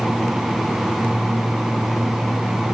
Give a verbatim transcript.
(no speech)